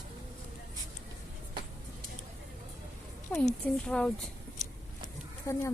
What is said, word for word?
Pointin raud.